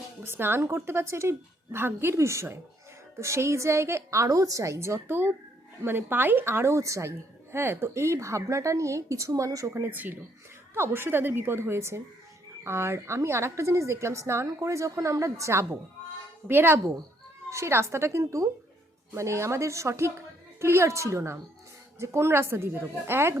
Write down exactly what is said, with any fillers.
স্নান করতে পারছে, এটাই ভাগ্যের বিষয়। তো সেই জায়গায় আরও চাই, যত মানে পাই আরও চাই, হ্যাঁ। তো এই ভাবনাটা নিয়ে কিছু মানুষ ওখানে ছিল, তো অবশ্যই তাদের বিপদ হয়েছে। আর আমি আর একটা জিনিস দেখলাম, স্নান করে যখন আমরা যাব বেরাবো, সেই রাস্তাটা কিন্তু মানে আমাদের সঠিক ক্লিয়ার ছিল না যে কোন রাস্তা দিয়ে বেরোবো। এক